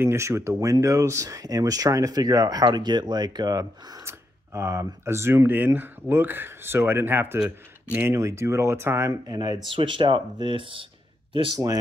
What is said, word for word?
issue with the windows and was trying to figure out how to get like a, um, a zoomed in look so I didn't have to manually do it all the time. And I had switched out this, this lens